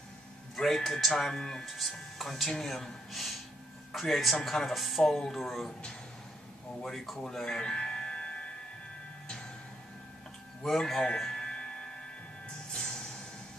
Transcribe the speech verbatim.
break the time continuum, create some kind of a fold or a, or what do you call a wormhole.